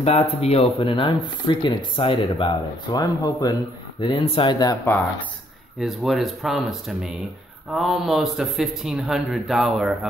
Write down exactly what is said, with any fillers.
about to be open, and I'm freaking excited about it. So I'm hoping that inside that box is what is promised to me, almost a fifteen hundred dollar